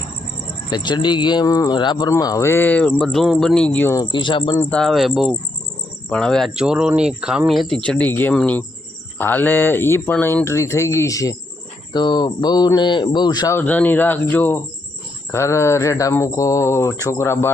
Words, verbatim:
એટલે ચડી ગેમ રાપરમાં હવે બધું બની ગયું, કિસ્સા બનતા આવે બહુ, પણ હવે આ ચોરોની ખામી હતી ચડી ગેમની, હાલે એ પણ એન્ટ્રી થઈ ગઈ છે. તો બહુ ને બહુ સાવધાની રાખજો, ઘર રેઢા મૂકો, છોકરા બાળ